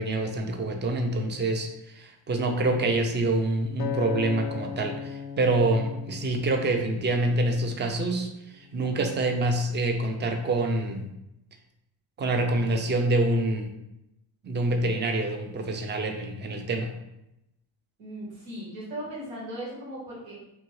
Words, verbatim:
venía bastante juguetón, entonces, pues no creo que haya sido un, un problema como tal. Pero sí creo que definitivamente en estos casos nunca está de más eh, contar con, con la recomendación de un, de un veterinario, de un profesional en el, en el tema. Mm, sí, yo estaba pensando eso como porque